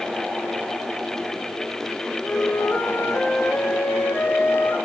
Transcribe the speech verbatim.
(no speech)